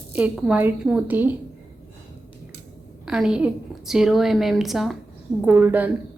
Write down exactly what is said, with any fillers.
एक व्हाईट मोती आणि एक झिरो एम एमचा गोल्डन